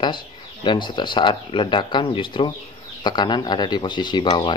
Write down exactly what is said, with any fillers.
atas, dan saat ledakan justru tekanan ada di posisi bawah.